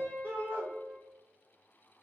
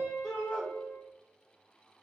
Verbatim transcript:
(no speech)